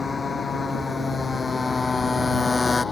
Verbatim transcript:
(no speech)